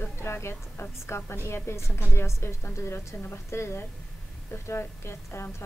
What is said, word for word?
uppdraget att skapa en e-bil som kan drivas utan dyra och tunga batterier. Uppdraget är antagligen